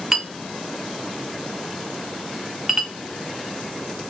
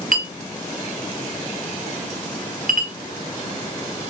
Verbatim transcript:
(no speech)